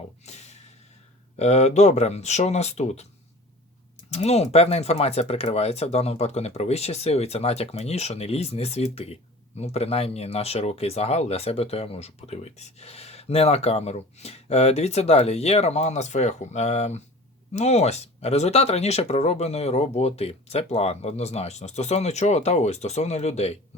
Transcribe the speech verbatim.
Добре, що у нас тут? Ну, певна інформація прикривається, в даному випадку не про вищі сили, і це натяк мені, що не лізь, не світи. Ну, принаймні, на широкий загал для себе, то я можу подивитись. Не на камеру. Е, дивіться далі. Є Роман на Сфеху. Е, ну ось, результат раніше проробленої роботи. Це план, однозначно. Стосовно чого? Та ось, стосовно людей.